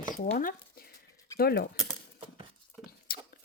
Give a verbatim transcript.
kajšona. Toliau.